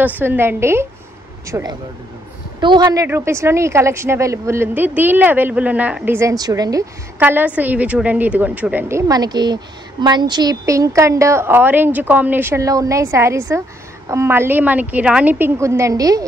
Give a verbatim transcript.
వస్తుందండి చూడండి two hundred రూపీస్లోనే ఈ కలెక్షన్ అవైలబుల్ ఉంది. దీనిలో అవైలబుల్ ఉన్న డిజైన్స్ చూడండి, కలర్స్ ఇవి చూడండి, ఇదిగోండి చూడండి మనకి మంచి పింక్ అండ్ ఆరెంజ్ కాంబినేషన్లో ఉన్నాయి శారీస్. మళ్ళీ మనకి రాణి పింక్ ఉందండి.